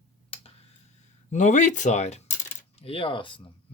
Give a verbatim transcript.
Новий цар. Ясно.